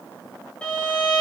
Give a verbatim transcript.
(no speech)